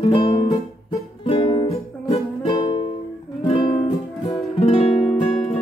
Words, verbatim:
(no speech)